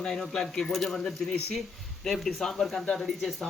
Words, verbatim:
Nine ఓ క్లాక్కి భోజనం అందరూ తినేసి రేపటి సాంబార్కి అంతా రెడీ చేస్తాం.